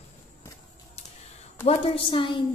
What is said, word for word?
Water sign.